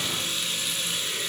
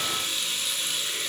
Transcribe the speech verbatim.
(no speech)